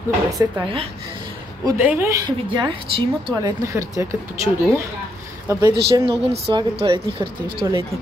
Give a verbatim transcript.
Добре, се тая. Одеве видях, че има тоалетна хартия като по чудо. А БДЖ много не слага тоалетни хартии в туалетните.